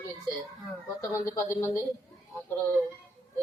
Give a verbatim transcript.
కొంతమంది పది మంది అక్కడ